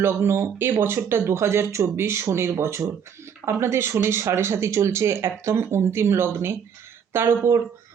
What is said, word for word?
লগ্ন এ বছরটা দু হাজার চব্বিশ শনির বছর। আপনাদের শনির সাড়ে সাতি চলছে একদম অন্তিম লগ্নে। তার উপর